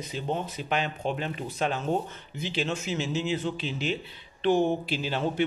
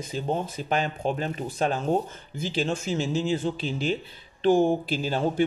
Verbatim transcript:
c'est bon, c'est pas un problème tout ça lango vu que nos films ndenge zo kende to kende nango pe